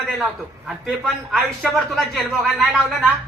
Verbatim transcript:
लावतो आणि ते पण आयुष्यभर तुला जेल भोगायला नाही लावलं ना